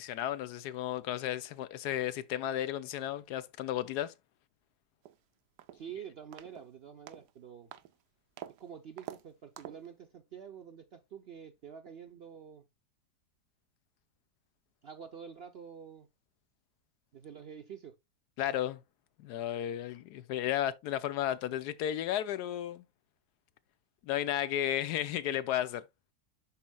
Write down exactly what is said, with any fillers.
acondicionado, no sé si conoces ese, ese sistema de aire acondicionado que hace dando gotitas. Sí, de todas maneras, de todas maneras, pero es como típico, pues, particularmente en Santiago, donde estás tú, que te va cayendo agua todo el rato desde los edificios. Claro, no, eh, era de una forma bastante triste de llegar, pero no hay nada que, que le pueda hacer.